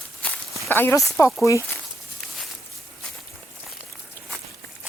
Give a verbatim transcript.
Aj rozspokój.